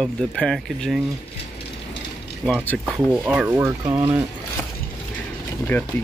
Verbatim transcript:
Of the packaging, lots of cool artwork on it. We got the